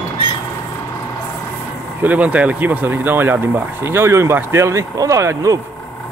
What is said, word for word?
Deixa eu levantar ela aqui, moçada, pra gente dar uma olhada embaixo. A gente já olhou embaixo dela, né? Vamos dar uma olhada de novo?